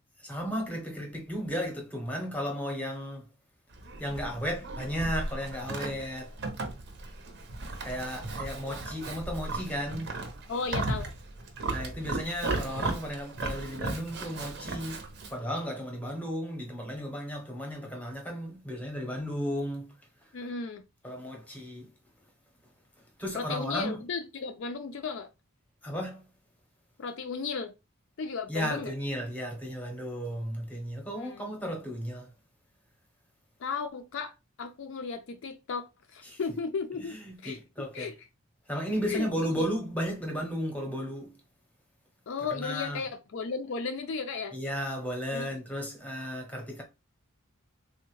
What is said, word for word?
Sama keripik-keripik juga gitu, cuman kalau mau yang yang nggak awet banyak, kalau yang nggak awet kayak kayak mochi, kamu tau mochi kan? Oh iya tahu. Nah itu biasanya orang-orang pada pada di Bandung tuh mochi, padahal nggak cuma di Bandung, di tempat lain juga banyak, cuman yang terkenalnya kan biasanya dari Bandung. Mm-hmm. Kalau mochi terus roti orang-orang unyil, itu juga Bandung juga nggak? Apa? Roti unyil itu juga Bandung. Ya roti unyil, ya roti unyil Bandung, roti unyil. Kok kamu kamu tahu roti unyil? Tahu kak, aku ngeliat di TikTok. TikTok ya. Sama ini biasanya bolu-bolu banyak dari Bandung kalau bolu. Oh terkenal. Iya kayak bolen-bolen itu ya kak ya? Iya bolen, terus uh, kartika